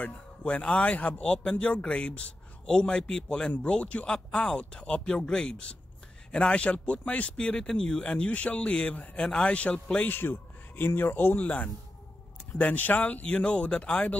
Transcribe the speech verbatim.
when I have opened your graves, O my people, and brought you up out of your graves. And I shall put my spirit in you, and you shall live, and I shall place you in your own land. Then shall you know that I, the